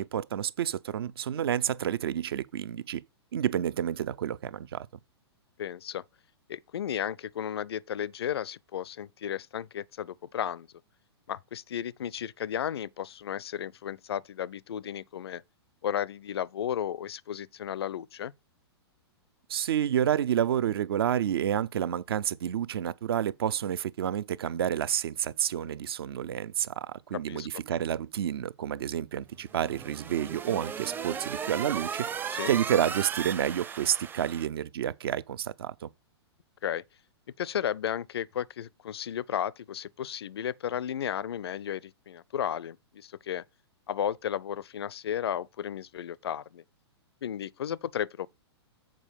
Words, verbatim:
portano spesso tron- sonnolenza tra le tredici e le quindici, indipendentemente da quello che hai mangiato. penso. E quindi anche con una dieta leggera si può sentire stanchezza dopo pranzo. Ma questi ritmi circadiani possono essere influenzati da abitudini come orari di lavoro o esposizione alla luce? Sì, gli orari di lavoro irregolari e anche la mancanza di luce naturale possono effettivamente cambiare la sensazione di sonnolenza, quindi Capisco. modificare la routine, come ad esempio anticipare il risveglio o anche esporsi di più alla luce, Sì, ti aiuterà a gestire meglio questi cali di energia che hai constatato. ok. Mi piacerebbe anche qualche consiglio pratico, se possibile, per allinearmi meglio ai ritmi naturali, visto che a volte lavoro fino a sera oppure mi sveglio tardi. Quindi cosa potrei proporre?